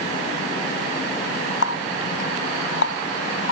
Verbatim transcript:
(no speech)